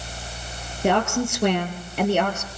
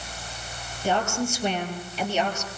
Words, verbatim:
The oxen swam, and the ox